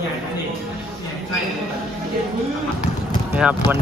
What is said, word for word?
นี่ครับวัน